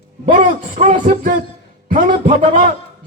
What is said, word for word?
বড় স্কলারশিপ যে থানে ভাতারা